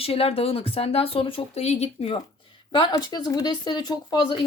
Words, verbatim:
şeyler dağınık. Senden sonra çok da iyi gitmiyor. Ben açıkçası bu destede çok fazla